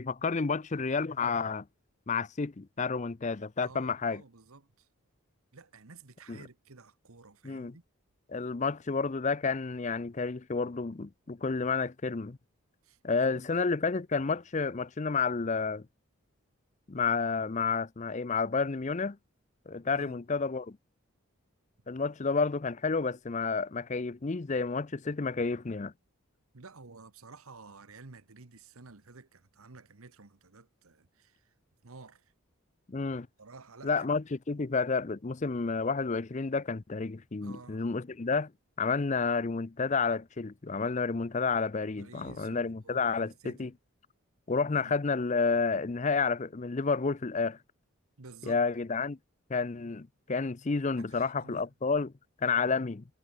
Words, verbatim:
بيفكرني بماتش الريال مع مع السيتي بتاع الرومنتادا بتاع اه الفم اه حاجه. بالظبط. لا ناس بتحارب كده على الكورة، مم. فاهمني. الماتش برضو ده كان يعني تاريخي برضو ب- بكل معنى الكلمه. آه، السنه اللي فاتت كان ماتش ماتشنا مع ال مع مع اسمها ايه مع بايرن ميونخ بتاع اه الريمونتادا برضو. الماتش ده برضو كان حلو بس ما ما كيفنيش زي ماتش السيتي ما كيفني يعني. لا هو بصراحة ريال مدريد السنة اللي فاتت كانت عاملة كمية رومنتادات آه، نار. امم بصراحة لا لا، كانت. ماتش السيتي في موسم واحد وعشرين ده كان تاريخي. اه الموسم ده عملنا ريمونتادا على تشيلسي وعملنا ريمونتادا على باريس باريس وعملنا ريمونتادا على والسيتي. السيتي. ورحنا خدنا ال- النهائي على ف- من ليفربول في الآخر. بالظبط. يا جدعان، كان كان سيزون بصراحة في الأبطال كان عالمي.